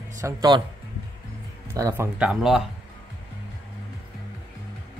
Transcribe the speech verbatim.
xăng tròn. Đây là phần trạm loa.